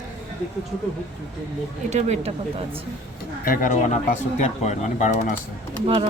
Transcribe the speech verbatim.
এটার বেডটা কত আছে? এগারো আনা পাঁচশো তেপ্পন, মানে বারো আনা আছে। বারো